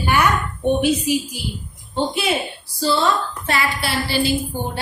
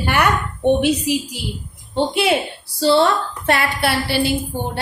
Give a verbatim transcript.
have obesity. Okay, so fat containing food